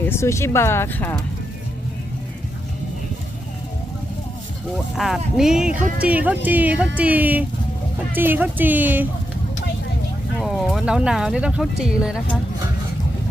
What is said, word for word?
ซูชิบาร์ค่ะปูอัดนี่ข้าวจีข้าวจีข้าวจีข้าวจีข้าวจีโอ้หนาวหนาวนี่ต้องข้าวจีเลยนะคะ